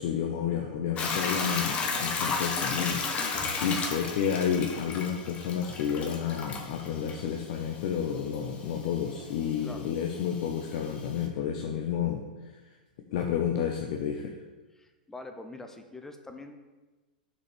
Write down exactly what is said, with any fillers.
Vogliamo abbiamo visto che hai algunas personas que llegan a aprenderse el español, pero no, no todos, y claro. Es muy pocos que hablan también, por eso mismo la pregunta esa que te dije. Vale, pues mira, si quieres también